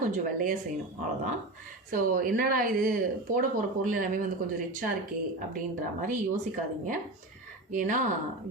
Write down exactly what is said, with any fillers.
கொஞ்சம் வெள்ளையாக செய்யணும், அவ்வளோதான். ஸோ என்னடா இது போட போகிற பொருள் எல்லாமே வந்து கொஞ்சம் ரிச்சாக இருக்கே அப்படின்ற மாதிரி யோசிக்காதீங்க. ஏன்னா